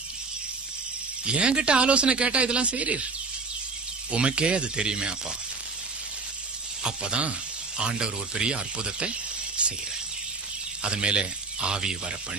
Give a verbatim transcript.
என்கிட்ட ஆலோசனை கேட்டா இதெல்லாம் செய்றீர். உமக்கே அது தெரியுமே அப்பா. அப்பதான் ஆண்டவர் ஒரு பெரிய அற்புதத்தை செய்யற. அதன் மேல ஆவியை வரப்பண்ணி